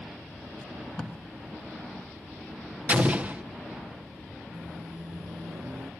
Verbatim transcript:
(no speech)